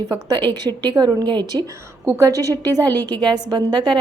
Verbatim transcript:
फक्त एक शिट्टी करून घ्यायची। कुकरची शिट्टी झाली की गॅस बंद करायची।